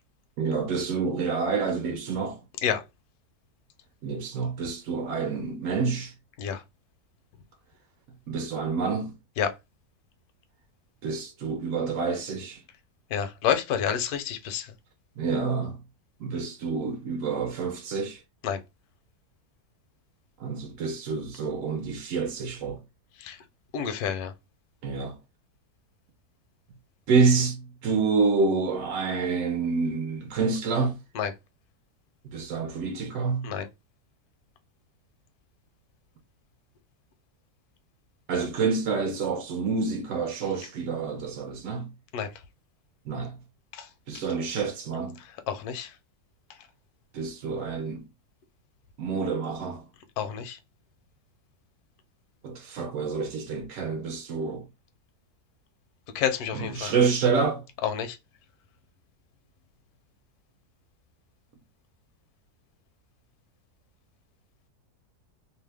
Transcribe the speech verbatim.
Ja, bist du real, also lebst du noch? Ja, Lebst noch. Bist du ein Mensch? ja, Bist du ein Mann? ja, Bist du über dreißig? ja. Läuft bei dir alles richtig bisher? Ja. Bist du über fünfzig? Nein. Also bist du so um die vierzig rum. Ungefähr, ja. Ja. Bist du ein Künstler? Nein, Bist du ein Politiker? nein. Also Künstler ist auch so Musiker, Schauspieler, das alles, ne? Nein, Nein. Bist du ein Geschäftsmann? auch nicht. Bist du ein Modemacher? Auch nicht. What the fuck, woher soll ich dich denn kennen? Bist du Du kennst mich auf jeden Fall. Schriftsteller? Auch nicht.